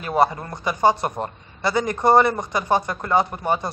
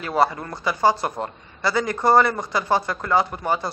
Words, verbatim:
واحد والمختلفات صفر، هذني كل المختلفات فكل اوتبوت مالتها